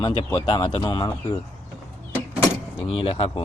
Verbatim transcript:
มันจะปวดตามอัตโนมัติคืออย่างนี้เลยครับผม